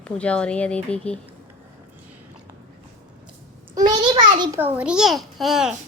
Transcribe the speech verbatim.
पूजा हो रही है दीदी की। मेरी बारी पे हो रही है, है।